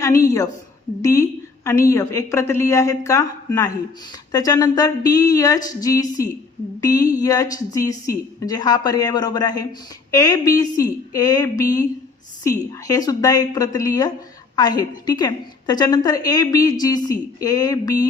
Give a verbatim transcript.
आणि F, D आणि F एक प्रतलीय आहेत का? नाही. त्याच्यानंतर D H G C, D H G C म्हणजे हा पर्याय बरोबर आहे. A B C, A B C हे सुद्धा एक प्रतलीय आहेत. ठीक आहे. त्याच्यानंतर A B G C, A B